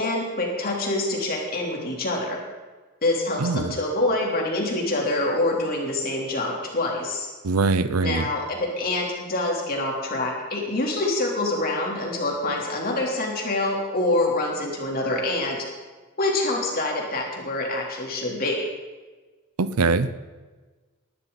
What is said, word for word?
and quick touches to check in with each other. This helps them Oh, to avoid running into each other or doing the same job twice. right, right. Now, if an ant does get off track, it usually circles around until it finds another scent trail or runs into another ant, which helps guide it back to where it actually should be. Okay.